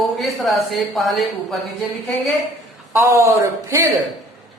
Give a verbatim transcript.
तो इस तरह से पहले ऊपर नीचे लिखेंगे और फिर